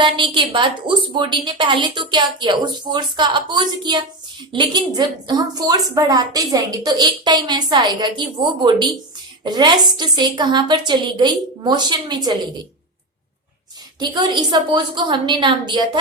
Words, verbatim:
करने के बाद उस बॉडी ने पहले तो क्या किया, उस फोर्स का अपोज किया, लेकिन जब हम फोर्स बढ़ाते जाएंगे तो एक टाइम ऐसा आएगा कि वो बॉडी रेस्ट से कहां पर चली गई, मोशन में चली गई। ठीक है, और इस अपोज को हमने नाम दिया था